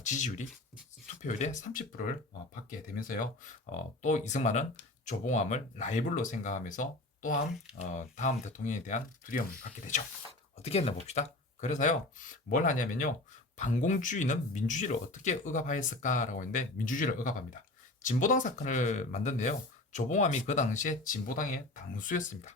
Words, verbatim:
지지율이 투표율의 삼십 퍼센트를 어, 받게 되면서요. 어, 또 이승만은 조봉암을 라이벌로 생각하면서 또한 어, 다음 대통령에 대한 두려움을 갖게 되죠. 어떻게 했나 봅시다. 그래서요, 뭘 하냐면요, 반공주의는 민주주의를 어떻게 억압하였을까라고 했는데 민주주의를 억압합니다. 진보당 사건을 만든데요, 조봉암이 그 당시에 진보당의 당수였습니다.